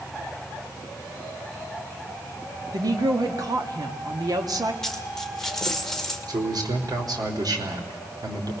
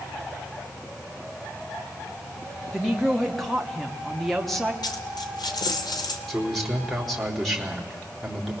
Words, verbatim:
The Negro had caught him on the outside. So we stepped outside the shack, and the